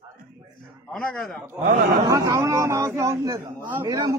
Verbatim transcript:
అవునా కదా?